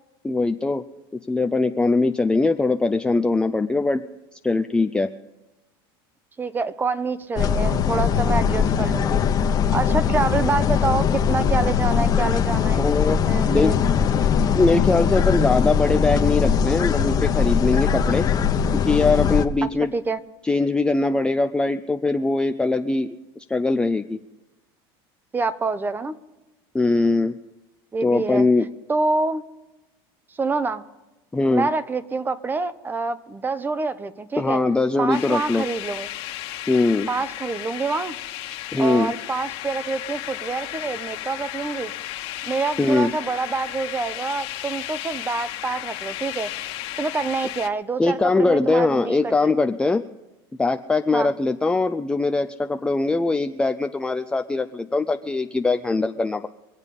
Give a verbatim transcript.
वही तो। इसलिए अपन इकोनॉमी चलेंगे, थोड़ा परेशान तो होना पड़ेगा बट स्टिल ठीक है। ठीक है, कौन नहीं चलेंगे, थोड़ा सा मैं एडजस्ट कर लूंगी। अच्छा, ट्रैवल बैग बताओ कितना, क्या ले जाना है, क्या ले जाना है, तो कैसे देख, फिर। मेरे ख्याल से अपन ज़्यादा बड़े बैग नहीं रखते हैं, वहीं पे खरीद लेंगे कपड़े, क्योंकि यार अपन को बीच अच्छा में ठीक है। चेंज भी करना पड़ेगा फ्लाइट, तो फिर वो एक अलग ही स्ट्रगल रहेगी। सियापा हो जाएगा ना। हम्म। ये तो भी है। अपन। तो सुनो ना, हम्म। मैं रख लेती हूँ कपड़े, आ, दस जोड़ी रख लेती हूँ, ठीक है। हाँ, दस जोड़ी तो पांच रख वहाँ लो। खरीद लूंगी। हम्म। पांच खरीद लूंगी वहाँ। हम्म। और पांच पे रख लेती हूँ फुटवेयर के लिए, मेकअप रख लूंगी। मेरा थोड़ा हम्म। सा बड़ा बैग हो जाएगा, तुम तो सिर्फ बैग पैक रख लो, ठीक है। तुम्हें करना ही क्या है, दो चार एक काम कपड़े मैं करते हैं, तुम्हारे हाँ लिए एक कर काम दूंगी। करते हैं, बैकपैक मैं रख हाँ लेता हूँ और जो मेरे एक्स्ट्रा कपड़े होंगे वो एक बैग में तुम्हारे साथ ही रख लेता हूँ, ताकि एक ही बैग हैंडल करना पड़े।